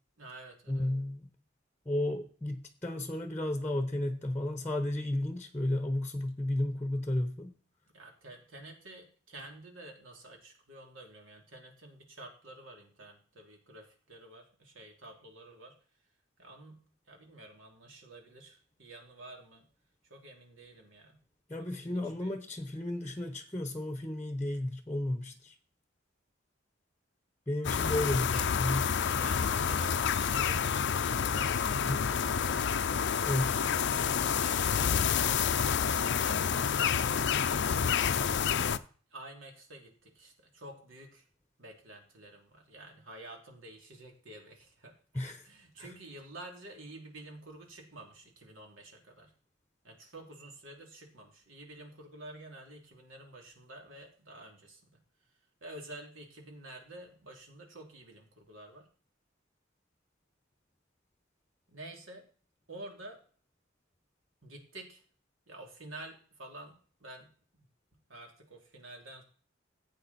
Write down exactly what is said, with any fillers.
Ha, evet, Ee, evet. O gittikten sonra biraz daha o Tenet'te falan sadece ilginç böyle abuk subuk bir bilim kurgu tarafı. Yani te- Tenet'i kendi de nasıl açıklıyor onu da bilmiyorum. Yani Tenet'in bir chartları var internette, bir grafikleri var, şey tabloları var. Ya, an- ya bilmiyorum, anlaşılabilir bir yanı var mı? Çok emin değilim ya. Ya bir Çok filmi ilginç bir. anlamak için filmin dışına çıkıyorsa o film iyi değildir, olmamıştır. Benim için böyledir yani. Hani, Yani evet, aynı fikirdeyim. evet. IMAX'te gittik işte. Çok büyük beklentilerim var. Yani hayatım değişecek diye bekliyorum. Çünkü yıllarca iyi bir bilim kurgu çıkmamış iki bin on beşe kadar. Yani çok uzun süredir çıkmamış. İyi bilim kurgular genelde iki binlerin başında ve daha öncesinde. Ve özellikle iki binlerde başında çok iyi bilim kurgular var. Neyse, orada gittik. Ya o final falan, ben artık o finalden